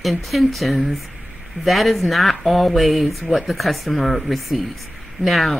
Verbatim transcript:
intentions, that is not always what the customer receives. Now,